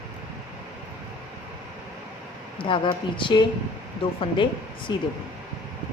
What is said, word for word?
धागा पीछे, दो फंदे सीधे।